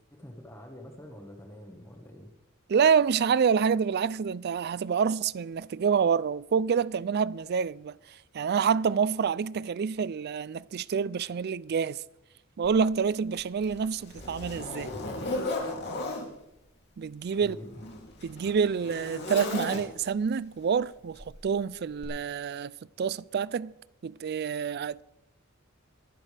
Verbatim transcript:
تفتكر هتبقى عالية مثلا ولا تمام ولا ايه؟ لا مش عالية ولا حاجة، ده بالعكس، ده انت هتبقى ارخص من انك تجيبها بره، وفوق كده بتعملها بمزاجك بقى. يعني انا حتى موفر عليك تكاليف ال- انك تشتري البشاميل الجاهز. بقول لك طريقة البشاميل نفسه بتتعمل ازاي. بتجيب ال... ايه؟ بتجيب الثلاث معالق سمنة كبار وتحطهم في ال... في الطاسة بتاعتك وت...